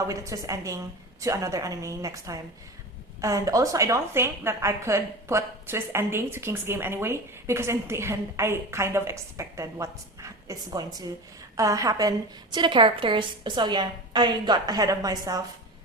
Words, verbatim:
with a twist ending to another anime next time. And also, I don't think that I could put twist ending to King's Game anyway, because in the end, I kind of expected what is going to uh, happen to the characters. So yeah, I got ahead of myself